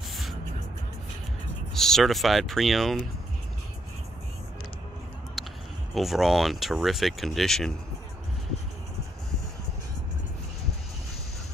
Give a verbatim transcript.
certified pre-owned. Overall in terrific condition.